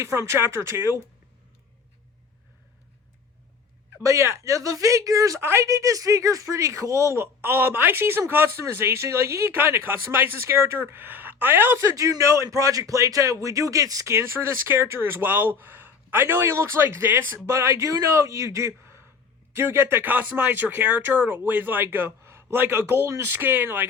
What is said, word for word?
from chapter two. But yeah, the figures, I think this figure's pretty cool. Um, I see some customization. Like, you can kind of customize this character. I also do know in Project Playtime, we do get skins for this character as well. I know he looks like this, but I do know you do do get to customize your character with, like, a, like a golden skin, like